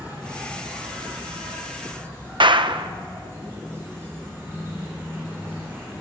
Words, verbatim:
(no speech)